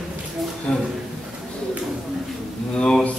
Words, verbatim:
No.